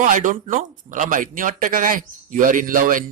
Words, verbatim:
I don't know, मला माहित नाही वाटतं का काय. You are in love